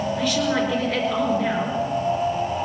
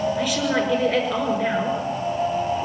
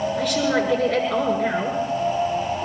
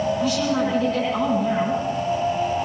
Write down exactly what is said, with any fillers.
I shall not give it at all now.